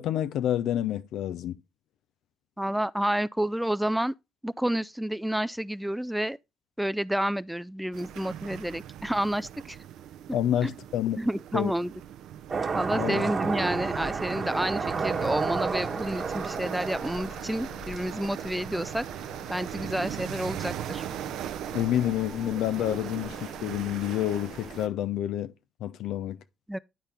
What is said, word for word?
Yapana kadar denemek lazım. Valla harika olur. O zaman bu konu üstünde inançla gidiyoruz ve böyle devam ediyoruz birbirimizi motive ederek. Anlaştık. Anlaştık anlaştık. Tamamdır. Valla sevindim yani. Senin de aynı fikirde olmana ve bunun için bir şeyler yapmamız için birbirimizi motive ediyorsak bence güzel şeyler olacaktır. Eminim eminim ben de aradığım için sevindim. Güzel oldu tekrardan böyle hatırlamak. Evet.